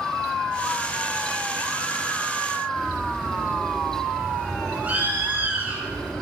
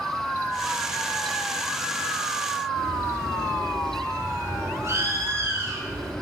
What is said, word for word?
(no speech)